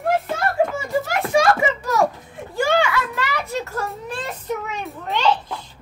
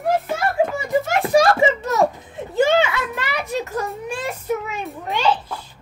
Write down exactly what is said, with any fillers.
My soccer ball! Do my soccer ball! You're a magical mystery Rich!